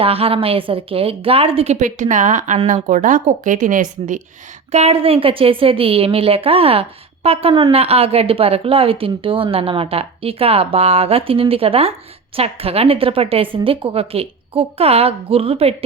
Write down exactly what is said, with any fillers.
ఆహారం అయ్యేసరికి గాడిదకి పెట్టిన అన్నం కూడా కుక్కే తినేసింది. గాడిద ఇంకా చేసేది ఏమీ లేక పక్కనున్న ఆ గడ్డి పరకులు అవి తింటూ ఉందన్నమాట. ఇక బాగా తినింది కదా, చక్కగా నిద్ర పట్టేసింది కుక్కకి. కుక్క గుర్రు పెట్టి